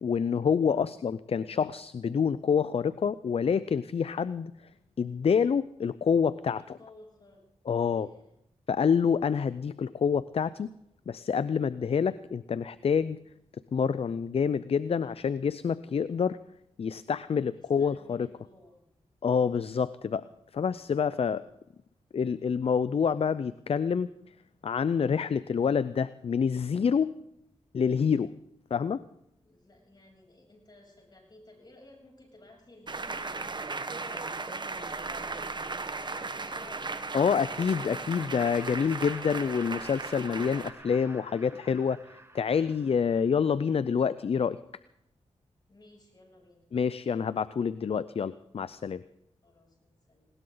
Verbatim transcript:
وان هو اصلا كان شخص بدون قوة خارقة، ولكن في حد اداله القوة بتاعته. اه فقال له انا هديك القوة بتاعتي، بس قبل ما اديها لك انت محتاج تتمرن جامد جدا عشان جسمك يقدر يستحمل القوة الخارقة. اه بالظبط بقى. فبس بقى فالموضوع بقى بيتكلم عن رحلة الولد ده من الزيرو للهيرو، فاهمة؟ لا يعني انت شجعتني. طب ايه رأيك ممكن تبعت لي اللينك بتاع الفيلم ده؟ اه اكيد اكيد، ده جميل جدا والمسلسل مليان افلام وحاجات حلوة. تعالي آه، يلا بينا دلوقتي، ايه رأيك؟ ماشي يلا بينا. ماشي انا هبعتهولك دلوقتي، يلا مع السلامة. خلاص هنسلم.